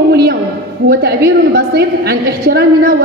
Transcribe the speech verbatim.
اليوم هو تعبير بسيط عن احترامنا